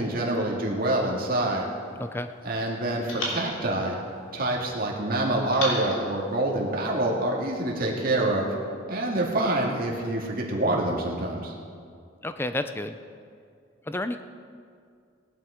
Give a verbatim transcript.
generally do well inside. Okay. And then for cacti, types like Mammillaria or Golden Barrel are easy to take care of, and they're fine if you forget to water them sometimes. Okay, that's good. Are there any